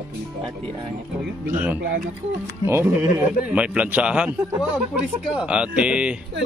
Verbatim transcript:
Ate Anya po yun. Binakplana ko. Oh, may plansahan. Wow, pulis ka. Ate